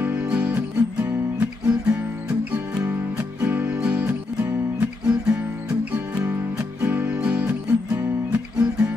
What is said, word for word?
(no speech)